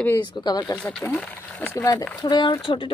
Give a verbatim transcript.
भी इसको कवर कर सकते हैं। उसके बाद थोड़े और छोटे